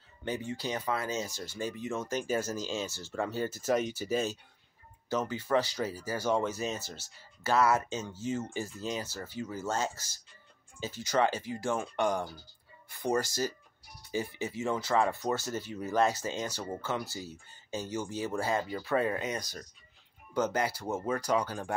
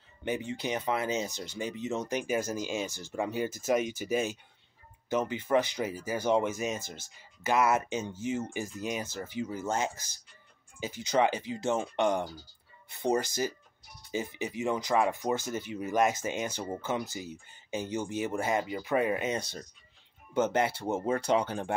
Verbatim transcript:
Maybe you can't find answers. Maybe you don't think there's any answers. But I'm here to tell you today, don't be frustrated. There's always answers. God in you is the answer. If you relax, if you try, if you don't um, force it, if if you don't try to force it, if you relax, the answer will come to you, and you'll be able to have your prayer answered. But back to what we're talking about.